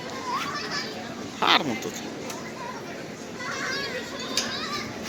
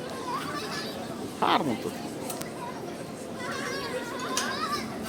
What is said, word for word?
Гарно тут.